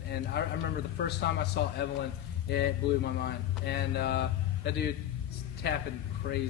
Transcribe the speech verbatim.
And I, I remember the first time I saw Evelyn, it blew my mind. And uh, that dude's tapping crazy.